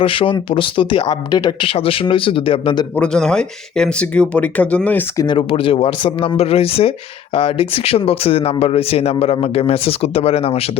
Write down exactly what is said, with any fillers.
preparation প্রস্তুতি update একটা suggestion রয়েছে, যদি আপনাদের প্রয়োজন হয় এমসিকিউ পরীক্ষার জন্য স্ক্রিনের উপর যে হোয়াটসঅ্যাপ নাম্বার রয়েছে, ডিসক্রিপশন বক্সে যে নাম্বার রয়েছে এই নাম্বার আমাকে মেসেজ করতে পারেন, আমার সাথে